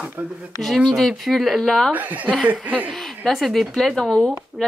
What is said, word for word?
J'ai mis des pulls là. Là, c'est des plaids en haut. Là,